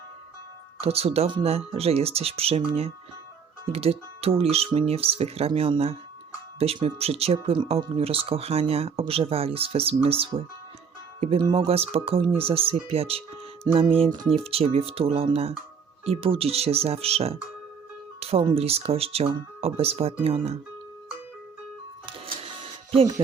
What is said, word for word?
To cudowne, że jesteś przy mnie i gdy tulisz mnie w swych ramionach, byśmy przy ciepłym ogniu rozkochania ogrzewali swe zmysły i bym mogła spokojnie zasypiać, namiętnie w Ciebie wtulona i budzić się zawsze Twą bliskością obezwładniona. Piękne